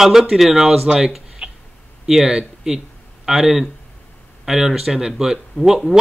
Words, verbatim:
I looked at it and I was like, yeah, it. I didn't, I didn't understand that. But what what